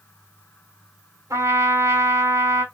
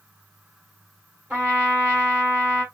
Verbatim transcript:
(no speech)